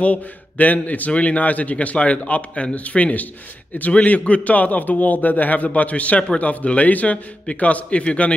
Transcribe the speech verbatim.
then it's really nice that you can slide it up and it's finished. It's really a good thought of the wall that they have the battery separate of the laser, because if you're gonna